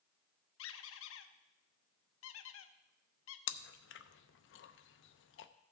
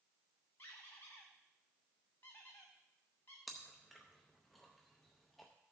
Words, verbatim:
(no speech)